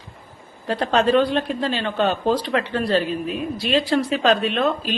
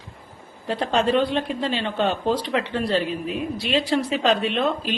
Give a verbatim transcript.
గత పది రోజుల కింద నేను ఒక పోస్ట్ పెట్టడం జరిగింది. జిహెచ్ఎంసీ పరిధిలో